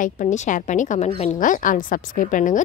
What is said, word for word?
Like பண்ணி share பண்ணி comment பண்ணுங்கள். அண்ட் சப்ஸ்கிரைப் பண்ணுங்கள்.